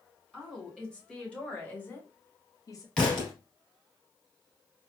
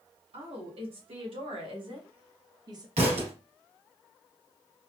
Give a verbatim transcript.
Oh, it's Theodora, is it? He said.